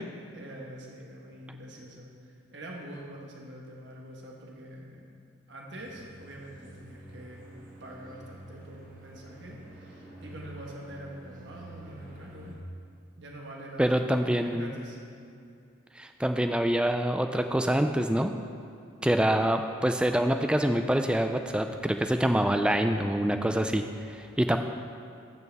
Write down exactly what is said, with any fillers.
Eh, sí, era muy gracioso. Era un buen cuando salió el tema del WhatsApp porque antes, obviamente, tenías que pagar bastante por un mensaje y con el WhatsApp era como, ah, mira, claro, ya no vale la Pero pena tenerlo también, gratis. también había otra cosa antes, ¿no? Que era, pues era una aplicación muy parecida a WhatsApp, creo que se llamaba Line o una cosa así. Y tam-